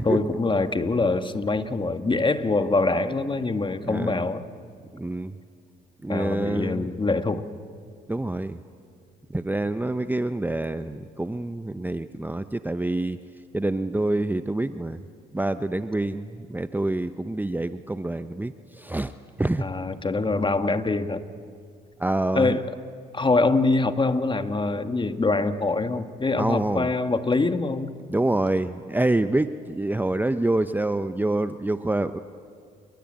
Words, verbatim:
Tôi cũng là kiểu là may không mà dễ ép vào, vào đảng lắm á nhưng mà không À, vào á. ừm, vào bị ờ, lệ thuộc. đúng rồi. Thực ra nói mấy cái vấn đề cũng này nọ chứ, tại vì gia đình tôi thì tôi biết mà, ba tôi đảng viên, mẹ tôi cũng đi dạy cũng công đoàn tôi biết. À, trời đất ơi, ba ông đảng viên hả? Ờ, Ê, hồi ông đi học ấy, ông có làm ờ, cái gì đoàn hội không? Cái ông không học không, khoa vật lý đúng không? đúng rồi. Ê biết hồi đó vô sao vô vô khoa